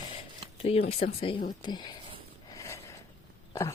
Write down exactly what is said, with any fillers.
Ito yung isang sayote. Ah.